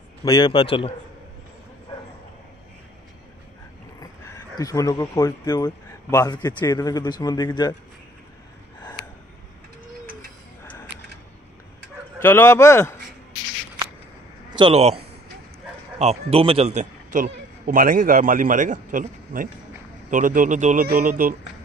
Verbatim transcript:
भैया के पास चलो। दुश्मनों को खोजते हुए बांस के चेहरे में दुश्मन दिख जाए। चलो अब चलो आओ आओ दो में चलते हैं। चलो वो मारेंगे गाय, माली मारेगा। चलो नहीं, दौड़ो दौड़ो दौड़ो दौड़ो दौड़ो।